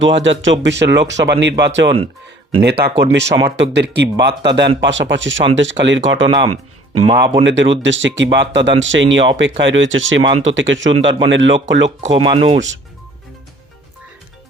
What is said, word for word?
দু হাজার চব্বিশের লোকসভা নির্বাচন, নেতাকর্মী সমর্থকদের কি বার্তা দেন, পাশাপাশি সন্দেশখালীর ঘটনা, মা বোনেদের উদ্দেশ্যে কি বার্তা দেন সেই নিয়ে অপেক্ষায় রয়েছে সীমান্ত থেকে সুন্দরবনের লক্ষ লক্ষ মানুষ।